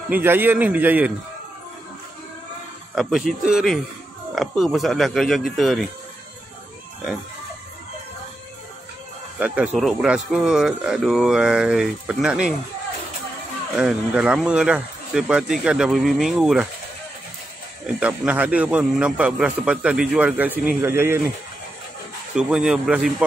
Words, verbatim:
Ni Giant ni, ni Giant. Apa cerita ni? Apa masalah kerajaan kita ni? Eh? Takkan sorok beras kot. Aduh, ay, penat ni. Eh, dah lama dah. Saya perhatikan dah berminggu dah. Eh, tak pernah ada pun nampak beras tempatan dijual kat sini kat Giant ni. Semuanya beras import.